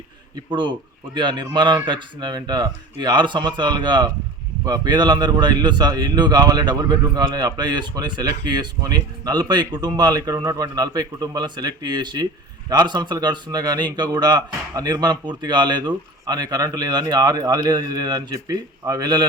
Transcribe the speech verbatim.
ఇప్పుడు కొద్దిగా నిర్మాణానికి వచ్చిన వెంట ఈ ఆరు సంవత్సరాలుగా పేదలందరూ కూడా ఇల్లు ఇల్లు కావాలి, డబుల్ బెడ్రూమ్ కావాలని అప్లై చేసుకొని సెలెక్ట్ చేసుకొని నలభై కుటుంబాలు ఇక్కడ ఉన్నటువంటి నలభై కుటుంబాలను సెలెక్ట్ చేసి ఆరు సంవత్సరాలు గడుస్తున్నా కానీ ఇంకా కూడా ఆ నిర్మాణం పూర్తి కాలేదు, అని కరెంటు లేదని అది లేదని ఇది లేదని చెప్పి ఆ వెళ్ళలేదు.